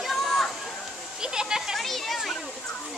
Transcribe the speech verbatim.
What are you doing?